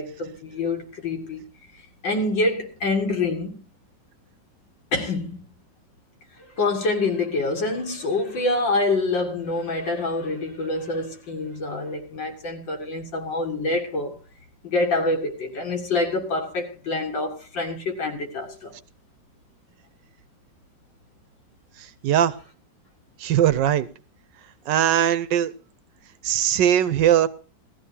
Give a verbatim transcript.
the weird, creepy, and yet endearing constant in the chaos. And Sophia, I love no matter how ridiculous her schemes are. Like Max and Caroline somehow let her get away with it, and it's like the perfect blend of friendship and disaster. Yeah, you are right. And uh, same here.